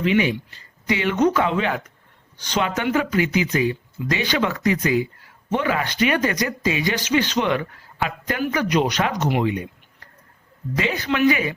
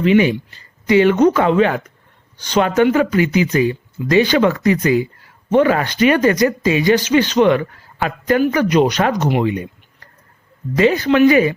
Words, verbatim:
विने तेलुगू काव्यात स्वातंत्र्य प्रीतीचे, देशभक्तीचे व राष्ट्रीयतेचे तेजस्वी स्वर अत्यंत जोशात घुमविले. देश म्हणजे